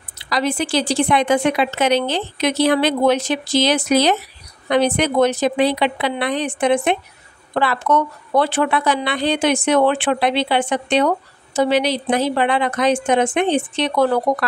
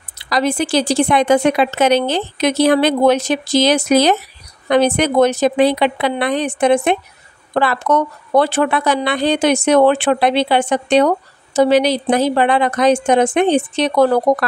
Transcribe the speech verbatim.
अब इसे कैंची की सहायता से कट करेंगे, क्योंकि हमें गोल शेप चाहिए इसलिए हम इसे गोल शेप में ही कट करना है इस तरह से। और आपको और छोटा करना है तो इसे और छोटा भी कर सकते हो, तो मैंने इतना ही बड़ा रखा है इस तरह से। इसके कोनों को